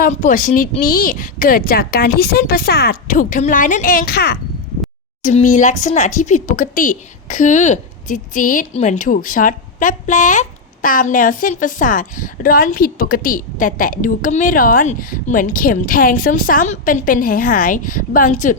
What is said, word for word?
ความปวดชนิดนี้เกิดจากการที่เส้นประสาทถูกทำลายนั่นเองค่ะจะมีลักษณะที่ผิดปกติคือจี๊ดๆเหมือนถูกช็อตแป๊บๆตามแนวเส้นประสาทร้อนผิดปกติแต่แตะดูก็ไม่ร้อนเหมือนเข็มแทงซ้ำๆเป็นๆหายๆบางจุด